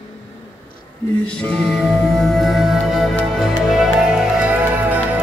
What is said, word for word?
is here.